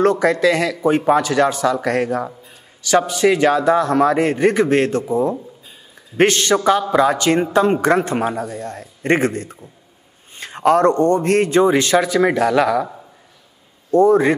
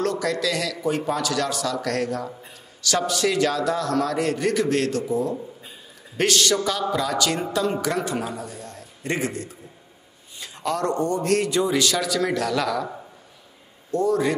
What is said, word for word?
लोग कहते हैं कोई पाँच हजार साल कहेगा। सबसे ज़्यादा हमारे ऋग्वेद को विश्व का प्राचीनतम ग्रंथ माना गया है, ऋग्वेद को। और वो भी जो रिसर्च में डाला वो